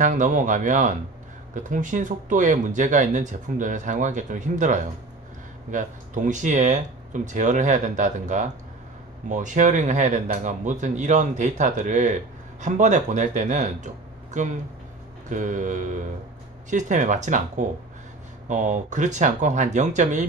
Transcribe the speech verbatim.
이상 넘어가면 그 통신 속도에 문제가 있는 제품들을 사용하기가 좀 힘들어요. 그러니까 동시에 좀 제어를 해야 된다든가 뭐 쉐어링을 해야 된다든가 무슨 이런 데이터들을 한 번에 보낼 때는 조금 그 시스템에 맞지는 않고 어 그렇지 않고 한 영 점 일